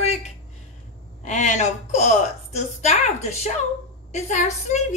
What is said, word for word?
And of course, the star of the show is our Sleevey.